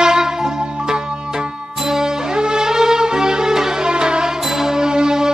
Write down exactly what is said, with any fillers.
(no speech)